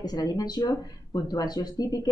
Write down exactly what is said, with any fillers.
que és la dimensió, puntuacions típiques,